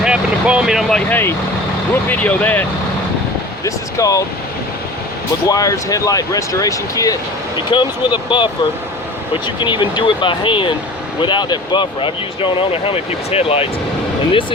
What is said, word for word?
happened to phone me and I'm like, hey, we'll video that. This is called Meguiar's Headlight Restoration Kit. It comes with a buffer, but you can even do it by hand without that buffer. I've used it on I don't know how many people's headlights. And this